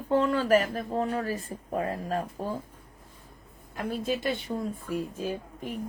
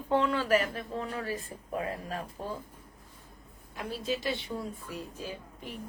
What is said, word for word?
ফোনও দেয়, আপনি ফোনও রিসিভ করেন না আপু। আমি যেটা শুনছি যে পিক